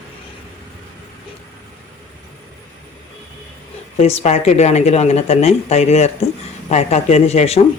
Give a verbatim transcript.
face pack ഇടുകയാണെങ്കിലും അങ്ങനെ തന്നെ തൈര് ചേർത്ത് പാക്കാക്കിയതിന് ശേഷം